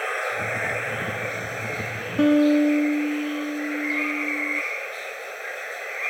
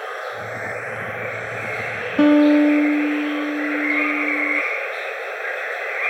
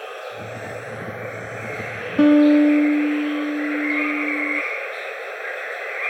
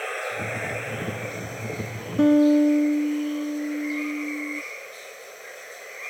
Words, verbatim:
(no speech)